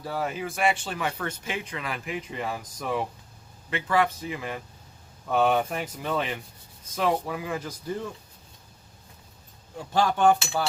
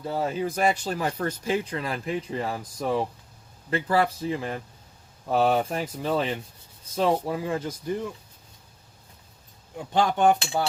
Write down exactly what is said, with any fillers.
Uh, he was actually my first patron on Patreon, so big props to you, man. Uh, thanks a million. So what I'm going to just do, I'll pop off the bottom.